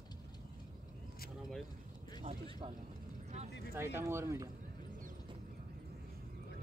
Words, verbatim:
आतिश पाला, टाइटम और मीडियम।